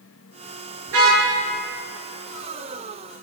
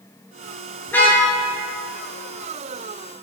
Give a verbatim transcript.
(no speech)